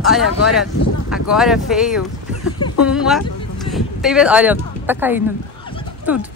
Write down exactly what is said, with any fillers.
Olha, agora, agora veio uma... Olha, tá caindo tudo.